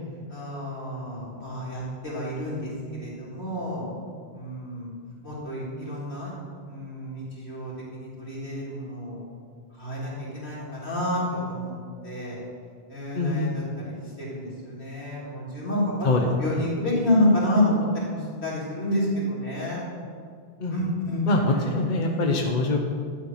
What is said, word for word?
ああ、まあ、やってはいるんですけれども、うーん、もっといいろんな、うーん、日常的に取り入れれるものを変えなきゃいけないのかなとか思って、えー悩んだったりしてるんですよね。まあ、じゅうまんかかっそうですよても病院行くべきね。なのかなと思ったりもしたりするんですけどね。うん。うん、うーまあ、もちろんん。ね、やっぱり症状